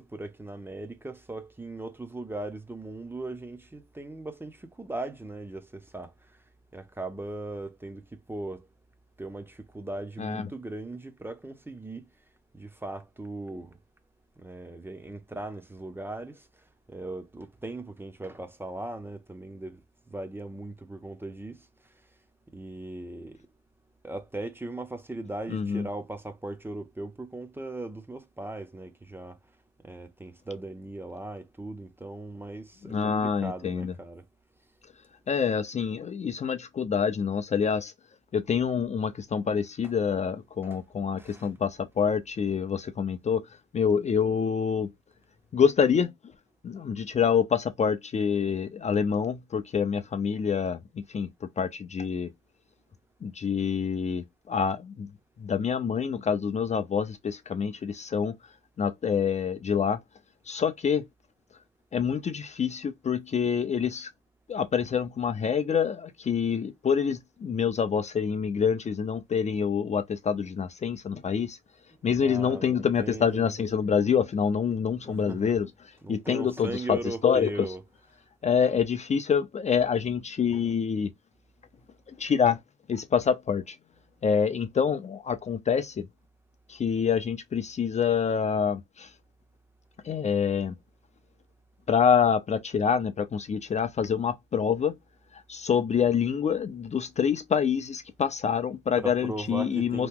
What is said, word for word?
por aqui na América, só que em outros lugares do mundo a gente tem bastante dificuldade, né, de acessar. E acaba tendo que, pô, ter uma dificuldade É, muito grande para conseguir, de fato, é, vi- entrar nesses lugares. É, o, o tempo que a gente vai passar lá, né, também deve- varia muito por conta disso. E até tive uma facilidade de uhum, tirar o passaporte europeu por conta dos meus pais, né, que já é, tem cidadania lá e tudo, então, mas é ah, complicado, né, entendo. cara? É, assim, isso é uma dificuldade nossa. Aliás, eu tenho um- uma questão parecida com, com a questão do passaporte, você comentou. Meu, eu gostaria de tirar o passaporte alemão, porque a minha família, enfim, por parte de, de a, da minha mãe, no caso dos meus avós especificamente, eles são na- é, de lá. Só que é muito difícil porque eles apareceram com uma regra que, por eles, meus avós serem imigrantes e não terem o, o atestado de nascença no país, mesmo eles não Ah, tendo também atestado de entende. nascença no Brasil, afinal não, não são brasileiros, Não e tem o tendo todos os sangue fatos históricos, europeu. é, é difícil é, a gente tirar esse passaporte. É, então, acontece que a gente precisa, para para tirar, né, para conseguir tirar, fazer uma prova sobre a língua dos três países que passaram para Pra garantir provar que e tem